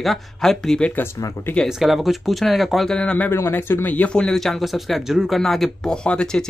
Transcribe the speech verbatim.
हर prepaid customer को। ठीक है, इसके अलावा कुछ पूछना रहेगा कॉल कर लेना, मैं बोलूंगा नेक्स्ट वीडियो में। ये फोन लेते चैनल को सब्सक्राइब जरूर करना, आगे बहुत अच्छे